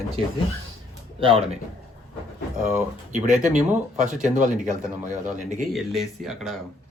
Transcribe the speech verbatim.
చేసి రావడమే. ఇప్పుడైతే మేము ఫస్ట్ చందు వాళ్ళ ఇంటికి వెళ్తున్నాం. వాళ్ళ ఇంటికి వెళ్ళేసి అక్కడ